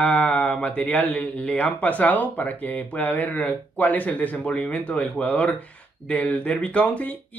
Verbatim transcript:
material le han pasado para que pueda ver cuál es el desenvolvimiento del jugador del Derby County.